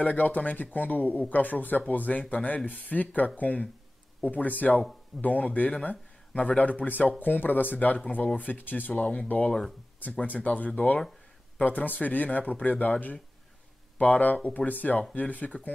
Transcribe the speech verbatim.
É legal também que quando o cachorro se aposenta, né, ele fica com o policial dono dele, né? Na verdade, o policial compra da cidade por um valor fictício lá, um dólar, cinquenta centavos de dólar, para transferir, né, a propriedade para o policial. E ele fica com